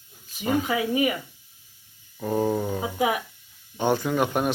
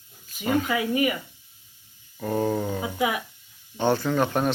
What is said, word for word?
Suyum kaynıyor. Oo. Hatta altın kapanır.